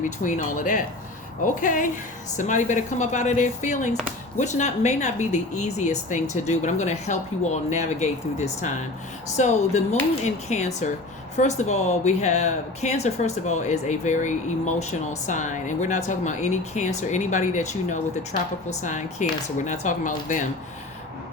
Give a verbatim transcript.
between all of that. Okay, somebody better come up out of their feelings, which not may not be the easiest thing to do, but I'm going to help you all navigate through this time. So the moon in Cancer, first of all, we have Cancer, first of all, is a very emotional sign. And we're not talking about any Cancer, anybody that you know with a tropical sign Cancer. We're not talking about them.